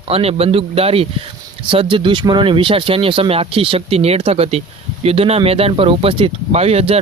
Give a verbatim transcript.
અને બંદૂકધારી સજ્જ દુશ્મનોની વિશાળ સૈન્ય સામે આખી શક્તિ નિરર્થક હતી. યુદ્ધના મેદાન પર ઉપસ્થિત બાવીસ હજાર